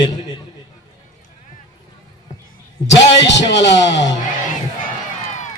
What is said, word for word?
Jai Shivlal.